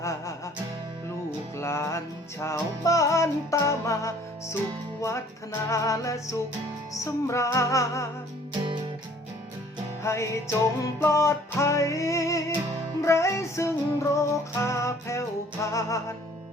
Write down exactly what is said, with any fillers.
ลูกหลานชาวบ้านตามมาสุขวัฒนาและสุขสำราญให้จงปลอดภัยไร้ซึ่งโรคาแผ่วพาน